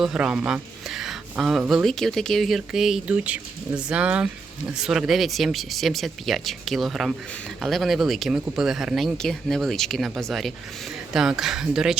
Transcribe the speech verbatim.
грама. Великі отакі огірки йдуть за сорок дев'ять сімдесят п'ять кілограм, але вони великі. Ми купили гарненькі, невеличкі на базарі. Так, до речі,